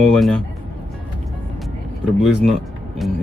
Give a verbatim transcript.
Замовлення приблизно